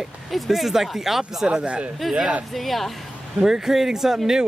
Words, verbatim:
It's this is like hot. the opposite, the opposite of that. This yeah. is the opposite, yeah. We're creating something new.